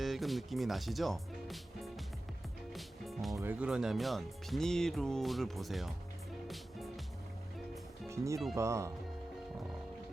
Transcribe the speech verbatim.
밝은 느낌이 나시죠? 어, 왜 그러냐면 비닐루를 보세요. 비닐루가